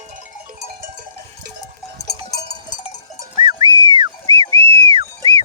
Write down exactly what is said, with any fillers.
(no speech)